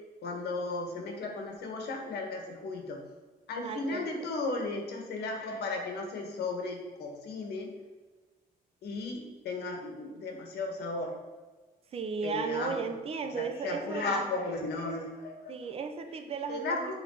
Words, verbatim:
cuando se mezcla con la cebolla, larga ese juguito. Al Ay, final de todo le echas el ajo para que no se sobrecocine y tenga demasiado sabor. Sí, ah, no, ya entiendo. O sea, sea puro ajo, porque si no... Sí, ese tip de las...